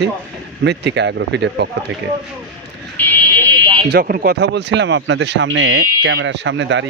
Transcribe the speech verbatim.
মৃত্তিকা অ্যাগ্রোফিডের পক্ষ থেকে। যখন কথা বলছিলাম আপনাদের সামনে ক্যামেরার সামনে দাঁড়িয়ে